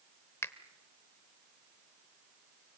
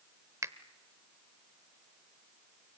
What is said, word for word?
(no speech)